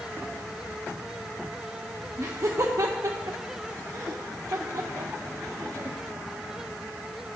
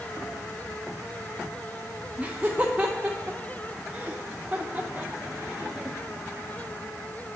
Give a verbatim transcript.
(no speech)